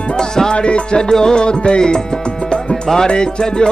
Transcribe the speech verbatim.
साड़े छॾियो अथई ॿारे छॾियो